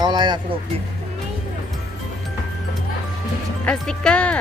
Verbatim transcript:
เอาอะไรล่ะสรุปกินเอาสติ๊กเกอร์